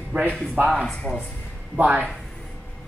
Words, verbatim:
break his balance first by